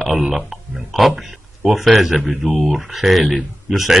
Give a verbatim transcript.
تألق من قبل وفاز بدور خالد يسعد